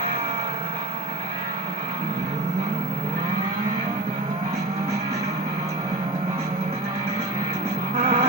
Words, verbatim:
(no speech)